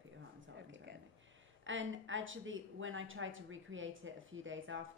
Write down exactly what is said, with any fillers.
Put your heart and soul okay, into it. And actually, when I tried to recreate it a few days after,